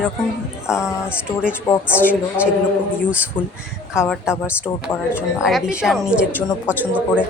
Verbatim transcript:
এরকম storage box ছিল যেগুলো খুব ইউজফুল খাবার টাবার স্টোর করার জন্য। আর রিশান নিজের জন্য পছন্দ করে